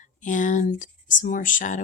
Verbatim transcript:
and some more shadow